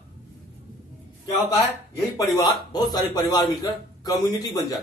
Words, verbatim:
क्या होता है, यही परिवार, बहुत सारे परिवार मिलकर कम्युनिटी बन जाते हैं।